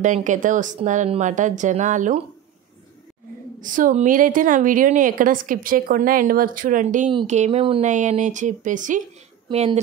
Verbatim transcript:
దానికైతే వస్తున్నారనమాట జనాలు. సో మీరైతే నా వీడియోని ఎక్కడ స్కిప్ చేయకుండా ఎండ్ వరకు చూడండి, ఇంకేమేమి ఉన్నాయి అని చెప్పేసి మీ అందరి